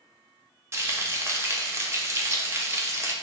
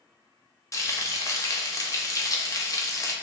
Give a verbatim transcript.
(no speech)